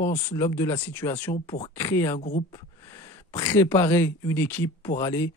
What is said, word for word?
pense l'homme de la situation pour créer un groupe, préparer une équipe pour aller